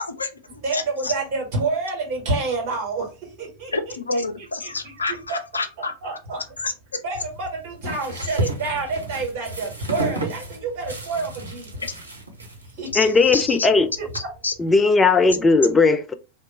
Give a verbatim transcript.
Stephanie was out there twirling and carrying on. Baby, Mother Newtown shut it down. That thing was out there twirling. I said, you better twirl for Jesus. And then she ate. Then y'all ate good breakfast.